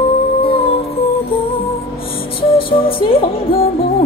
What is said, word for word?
最终起哄的梦